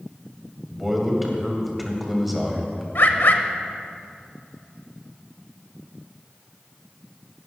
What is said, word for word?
The boy looked at her with a twinkle in his eye.